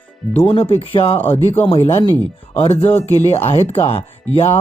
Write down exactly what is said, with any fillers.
दोन पेक्षा अधिक महिलांनी अर्ज केले आहेत का या